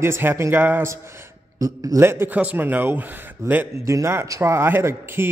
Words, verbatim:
this happen, guys, let the customer know. Let do not try. I had a key